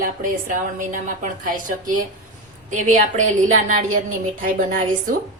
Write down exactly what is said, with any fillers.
આપણે શ્રાવણ મહિનામાં પણ ખાઈ શકીએ તેવી આપણે લીલા નાળિયેરની મીઠાઈ બનાવીશું।